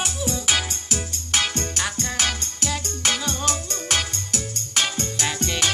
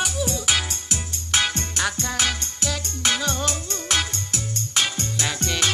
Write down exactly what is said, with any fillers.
(no speech)